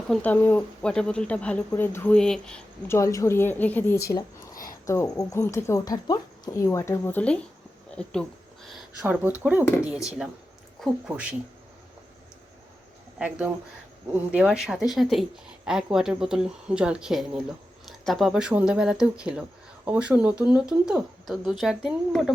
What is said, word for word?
এখন তো আমি ওয়াটার বোতলটা ভালো করে ধুয়ে জল ঝরিয়ে রেখে দিয়েছিলাম। তো ও ঘুম থেকে ওঠার পর এই ওয়াটার বোতলেই একটু শরবত করে ওকে দিয়েছিলাম। খুব খুশি, একদম দেওয়ার সাথে সাথেই এক ওয়াটার বোতল জল খেয়ে নিল। তারপর আবার সন্ধ্যাবেলাতেও খেলো। অবশ্য নতুন নতুন তো তো দু চার দিন মোটামুটি